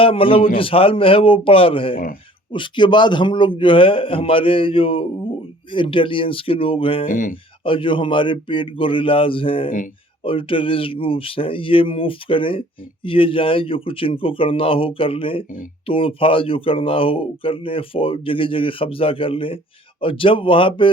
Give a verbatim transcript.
मतलब वो जिस हाल में है वो पड़ा रहे। उसके बाद हम लोग जो है हमारे जो इंटेलिजेंस के लोग हैं और जो हमारे पेड गोरिल्लाज हैं और टेररिस्ट ग्रुप्स हैं, ये मूव करें, ये जाएं, जो कुछ इनको करना हो कर लें, तोड़ फाड़ जो करना हो कर लें, जगह जगह कब्जा कर लें। और जब वहाँ पे